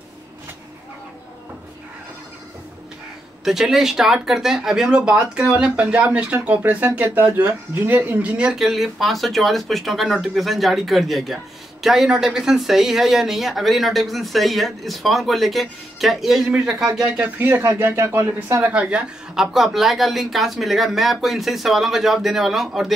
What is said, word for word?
तो चलिए स्टार्ट करते हैं। अभी हम लोग बात करने वाले हैं पंजाब नेशनल कॉर्पोरेशन के तहत जो है जूनियर इंजीनियर के लिए पाँच सौ चौवालीस पोस्टों का नोटिफिकेशन जारी कर दिया गया। क्या ये नोटिफिकेशन सही है या नहीं है? अगर ये नोटिफिकेशन सही है तो इस फॉर्म को लेके क्या एज लिमिट रखा गया, क्या फी रखा गया, क्या क्वालिफिकेशन रखा गया, आपको अप्लाई का लिंक कहाँ से मिलेगा, मैं आपको इन सही सवालों का जवाब देने वाला हूँ। और